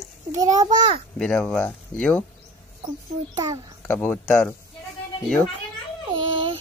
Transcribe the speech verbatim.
बिरवा बिरवा यो कबूतर कबूतर यो